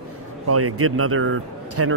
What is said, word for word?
probably a good another ten or